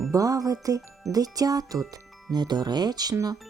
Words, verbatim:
Бавити дитя тут недоречно.